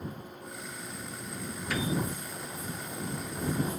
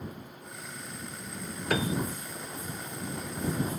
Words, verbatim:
(no speech)